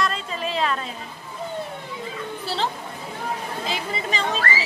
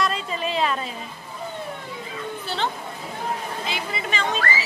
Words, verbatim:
चले आ रहे हैं। सुनो एक मिनट में आऊंगी।